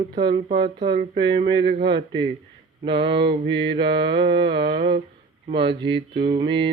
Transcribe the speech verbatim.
উথাল পাথাল প্রেমের ঘাটে নাও ভিড়াও, মাঝি তুমি